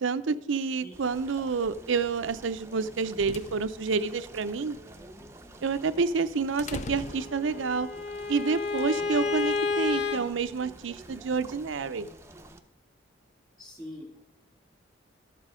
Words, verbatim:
Tanto que quando eu essas músicas dele foram sugeridas pra mim, eu até pensei assim: "Nossa, que artista legal". E depois que eu conectei, que é o mesmo artista de Ordinary. Sim.